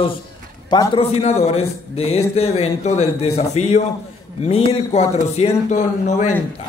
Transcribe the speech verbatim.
Los patrocinadores de este evento del desafío mil cuatrocientos noventa.